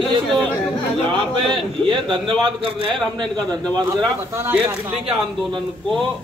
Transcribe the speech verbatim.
यहाँ पे ये धन्यवाद कर रहे हैं, हमने इनका धन्यवाद करा। ये दिल्ली के आंदोलन को